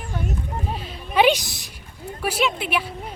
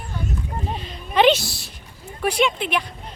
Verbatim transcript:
ಹರೀಶ್ ಖುಷಿ ಆಗ್ತಿದ್ಯಾ?